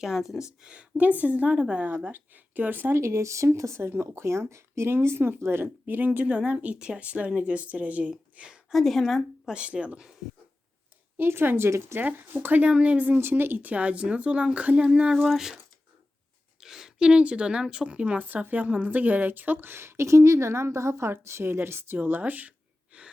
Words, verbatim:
geldiniz. Bugün sizlerle beraber görsel iletişim tasarımı okuyan birinci sınıfların birinci dönem ihtiyaçlarını göstereceğim. Hadi hemen başlayalım. İlk öncelikle bu kalemlerimizin içinde ihtiyacınız olan kalemler var. Birinci dönem çok bir masraf yapmanıza gerek yok. İkinci dönem daha farklı şeyler istiyorlar.